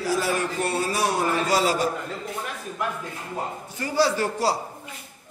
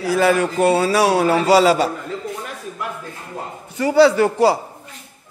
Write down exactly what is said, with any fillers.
Il a le corona, on l'envoie là-bas. Le corona se base de quoi? Sur base de quoi?